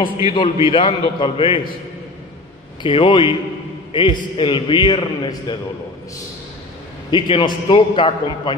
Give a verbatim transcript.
Hemos ido olvidando tal vez que hoy es el viernes de dolores y que nos toca acompañar